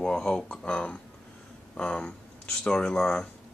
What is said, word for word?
or Hulk um, um, storyline.